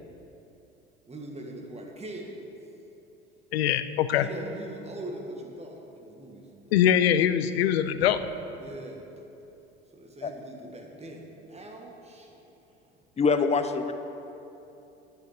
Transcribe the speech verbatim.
We was making it for the kids. Yeah, okay. He was older than what you thought. Yeah, yeah, he was he was an adult. Yeah. So they say he was back then. Now, you ever watch the